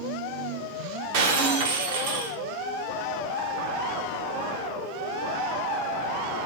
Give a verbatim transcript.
(no speech)